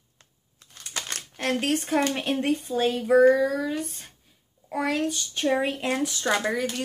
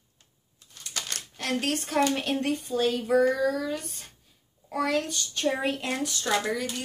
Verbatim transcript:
And these come in the flavors orange, cherry, and strawberry. These